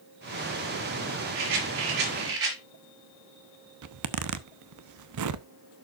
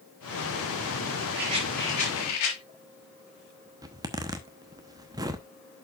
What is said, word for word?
(no speech)